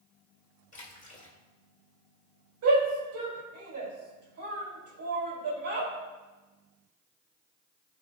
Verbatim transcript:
Mister Penis, turn toward the mouth.